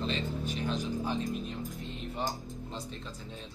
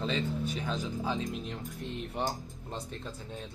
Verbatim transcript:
خليط شي حاجه الالومنيوم خفيفه بلاستيكات هنايا